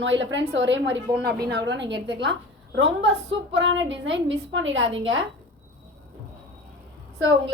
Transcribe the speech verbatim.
இல்லை ஃப்ரெண்ட்ஸ் ஒரே மாதிரி போடணும் அப்படின்னா கூட நீங்கள் எடுத்துக்கலாம். ரொம்ப சூப்பரான டிசைன், மிஸ் பண்ணிடாதீங்க. ஸோ உங்களுக்கு